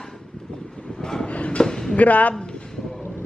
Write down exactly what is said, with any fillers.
Grab.